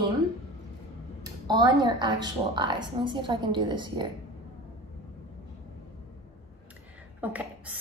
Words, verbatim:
on your actual eyes. Let me see if I can do this here. Okay,